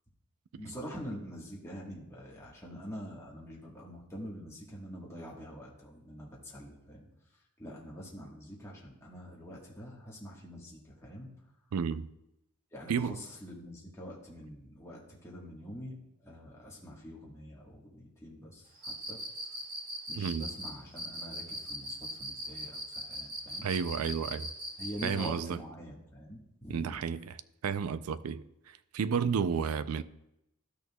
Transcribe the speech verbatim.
بصراحة أنا المزيكا يعني ب- عشان أنا أنا مش ببقى مهتم بالمزيكا إن أنا بضيع بيها وقت أو إن أنا بتسلى، فاهم؟ لا، أنا بسمع مزيكا عشان أنا الوقت ده هسمع فيه مزيكا، فاهم؟ مم. يعني في بخصص للمزيكا وقت من وقت كده من يومي، آه، أسمع فيه أغنية أو أغنيتين بس حتى. مش مم. بسمع عشان أنا راكب في المواصلات فمتضايق أو زهقان، فاهم؟ ايوه ايوه ايوه، هي ليها فاهم وقت قصدك. معين، فاهم؟ ده حقيقة، فاهم قصدك ايه. في برضو آه، من